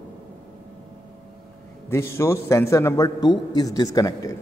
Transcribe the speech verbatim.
This shows sensor number two is disconnected.